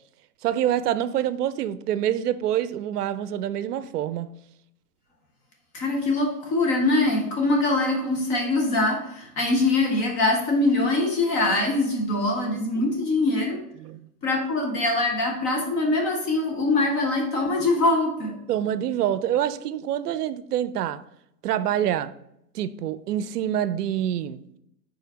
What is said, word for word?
Só que o resultado não foi tão positivo, porque meses depois o mar avançou da mesma forma. Cara, que loucura, né? Como a galera consegue usar a engenharia, gasta milhões de reais, de dólares, muito dinheiro para poder alargar a praça, mas mesmo assim o mar vai lá e toma de volta. Toma de volta. Eu acho que enquanto a gente tentar trabalhar, tipo, em cima de